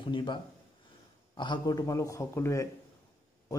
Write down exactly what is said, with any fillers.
শুনিবা। আশা কৰোঁ তোমালোক সকলোৱে